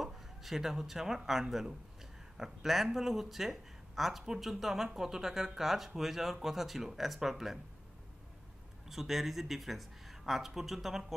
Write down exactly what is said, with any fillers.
সেটা হচ্ছে আমার আর্ন ভ্যালু। আর প্ল্যান ভ্যালু হচ্ছে আজ পর্যন্ত আমার কত টাকার কাজ হয়ে যাওয়ার কথা ছিল as per plan. So there is a difference. আজ পর্যন্ত আমার